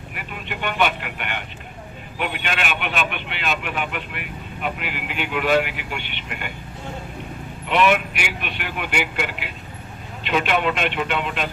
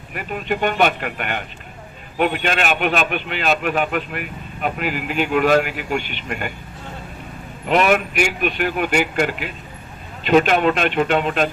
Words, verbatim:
नहीं तो उनसे कौन बात करता है आजकल? वो बेचारे आपस आपस में आपस आपस में अपनी जिंदगी गुजारने की कोशिश में है और एक दूसरे को देख करके छोटा मोटा छोटा मोटा